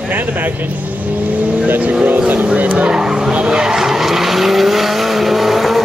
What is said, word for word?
Tandem action. Got two girls on the rear.